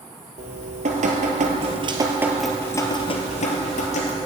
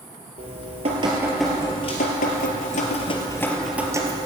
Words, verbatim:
(no speech)